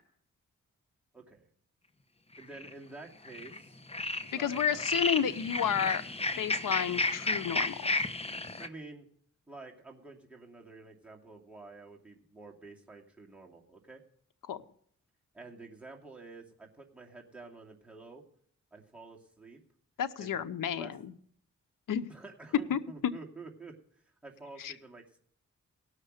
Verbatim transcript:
Okay. And then in that case... Because we're assuming that you are baseline true normal. I mean, like, I'm going to give another an example of why I would be more baseline true normal, okay? Cool. And the example is, I put my head down on the pillow, I fall asleep. That's because you're a man. I fall asleep and like